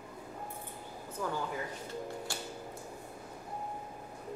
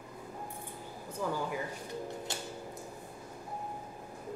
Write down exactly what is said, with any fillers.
What's going on here?